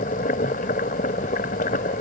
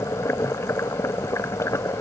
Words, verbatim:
(no speech)